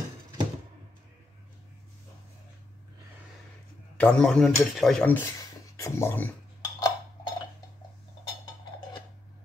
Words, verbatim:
Dann machen wir uns jetzt gleich ans Zumachen.